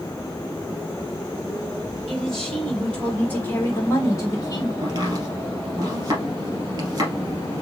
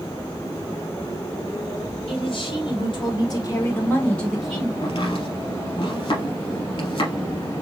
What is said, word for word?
It is she who told me to carry the money to the king.